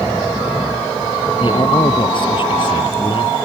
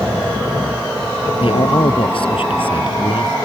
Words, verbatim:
The are all books which dissect love